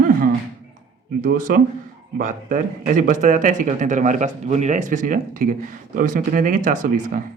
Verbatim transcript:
ना, हाँ दो सौ बहत्तर, ऐसे बचता जाता है, ऐसे करते हैं। तो हमारे पास वो नहीं रहा, स्पेस नहीं रहा, ठीक है। तो अब इसमें कितने देंगे, चार सौ बीस का